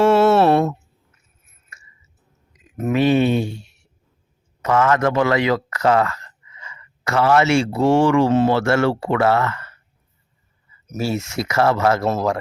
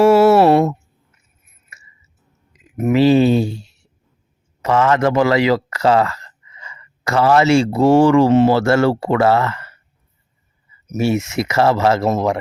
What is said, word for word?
మీ పాదముల యొక్క కాలి గోరు మొదలు కూడా మీ శిఖాభాగం వరకు